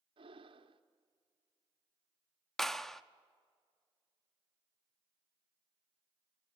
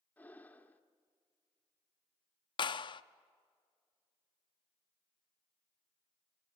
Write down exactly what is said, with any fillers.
(no speech)